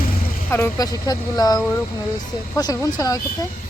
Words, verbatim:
আর ওই পাশে ক্ষেতগুলা ওরকম রয়েছে। ফসল বুনছে না ওই ক্ষেতে?